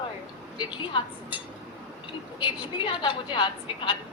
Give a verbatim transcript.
इडली हाथ से इडली आता मुझे हाथ से खाना।